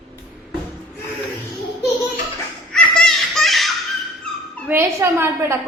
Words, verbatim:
ವೇಷ ಮಾಡಬೇಡ.